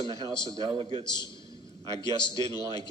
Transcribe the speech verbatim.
in the House of Delegates, I guess, didn't like